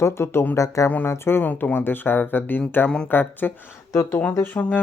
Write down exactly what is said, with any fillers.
তো তো তোমরা কেমন আছো এবং তোমাদের সারাটা দিন কেমন কাটছে। তো তোমাদের সঙ্গে